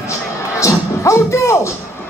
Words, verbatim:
How we go?